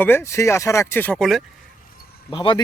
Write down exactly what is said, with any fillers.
হবে সেই আশা রাখছে সকলে। ভাবা